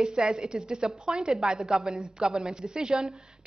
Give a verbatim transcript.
says it is disappointed by the government's decision